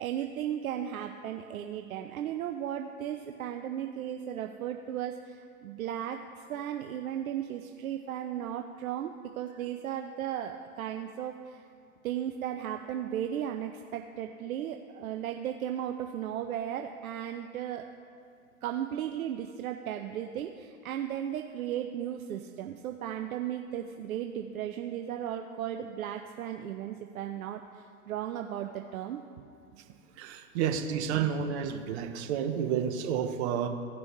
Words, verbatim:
anything can happen anytime. And you know what, this pandemic is referred to as black swan event in history, if I'm not wrong, because these are the kinds of things that happen very unexpectedly, uh, like they came out of nowhere and uh, completely disrupt everything, and then they create new systems. So pandemic, this great depression, these are all called black swan events, if I'm not wrong about the term. Yes, these are known as black swan events of uh,